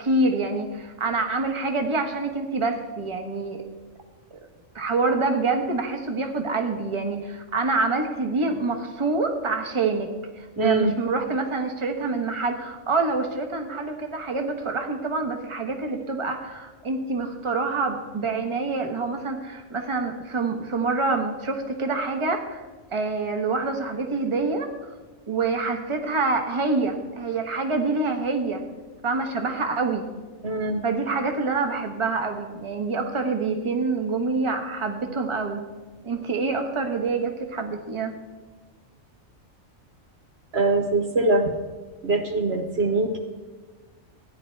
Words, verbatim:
كتير يعني. انا عامل حاجه دي عشانك انت بس يعني. الحوار ده بجد بحسه بياخد قلبي يعني. انا عملت دي مخصوص عشانك، مش رحت مثلا اشتريتها من محل. اه لو اشتريتها من محل وكده حاجات بتفرحني طبعا، بس الحاجات اللي بتبقى انت مختاراها بعنايه، اللي هو مثلا مثلا في مره شفت كده حاجه آه لواحده صاحبتي هديه، وحسيتها هي هي الحاجه دي ليها هي فاهمه شبهها قوي. فدي الحاجات اللي انا بحبها قوي يعني. دي اكتر هديتين جملي حبيتهم قوي. انت ايه اكتر هديه جاتلك حبيتيها؟ آه سلسلة جات لي من سنين